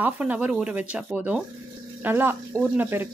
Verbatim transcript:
Of an hour ஊற வச்சா போதும். நல்லா ஊறின பிறகு